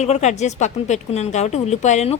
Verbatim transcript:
కూడా కట్ చేసి పక్కన పెట్టుకున్నాను కాబట్టి ఉల్లిపాయలను